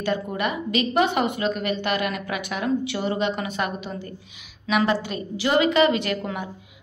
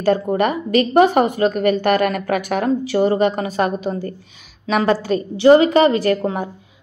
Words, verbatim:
ఇద్దరు కూడా big boss హౌస్లోకి వెళ్తారనే ప్రచారం జోరుగా కొనసాగుతోంది. Number three జోవికా Vijay Kumar.